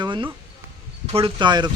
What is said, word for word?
ಕೊಡುತ್ತಾ ಇರುತ್ತೆ.